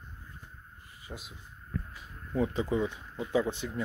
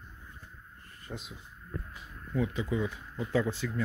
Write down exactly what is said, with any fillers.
Сейчас вот такой вот, вот так вот сегмент.